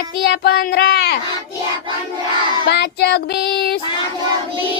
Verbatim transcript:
पंद्रह पाँच बीस